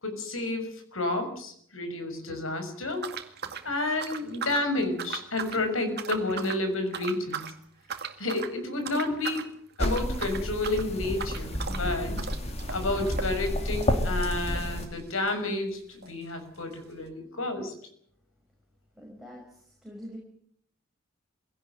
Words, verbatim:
could save crops, reduce disaster and damage, and protect the vulnerable regions. It would not be about controlling nature, but about correcting uh, the damage we have particularly caused. But that's totally